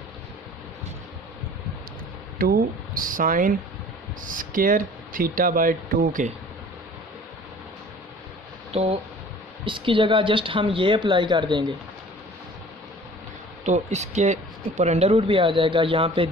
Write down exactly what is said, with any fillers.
To sine square theta by two के। तो इसकी जगह जस्ट हम ये अप्लाई कर देंगे तो इसके ऊपर अंडर रूट भी आ जाएगा। यहाँ पे